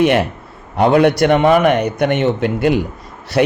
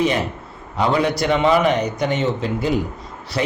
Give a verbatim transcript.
அவலட்சணமான எத்தனையோ பெண்கள்